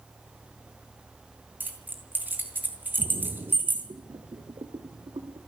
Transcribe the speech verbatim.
(no speech)